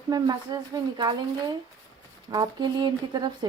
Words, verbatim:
में मैसेजेस भी निकालेंगे आपके लिए इनकी तरफ से।